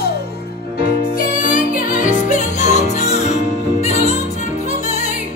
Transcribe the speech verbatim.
Yeah, yeah, it's been a long time, been a long time coming.